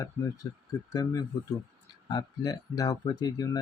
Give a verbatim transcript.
आत्मविश्वास कमी होतो. आपल्या धावपळीच्या जीवनात